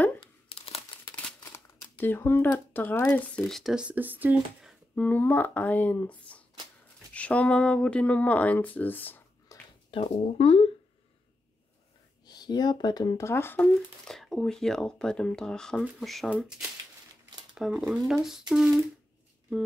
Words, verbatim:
Die hundertdreißig, das ist die Nummer eins. Schauen wir mal, wo die Nummer eins ist. Da oben. Hier bei dem Drachen. Oh, hier auch bei dem Drachen. Mal schauen. Beim untersten.